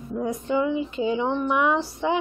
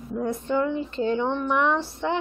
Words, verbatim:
Mr. Nickelodeon Master